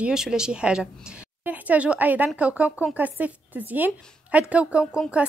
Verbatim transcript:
ولا شي حاجه. نحتاجو ايضا كاوكاو كونكا صفر التزيين. هاد كاوكاو كونكا